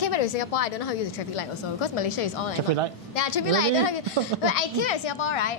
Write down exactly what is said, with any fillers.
came back to Singapore, I don't know how to use the traffic light also because Malaysia is all like traffic light. Yeah, traffic really? light. I don't know how to, when I came back to Singapore, right?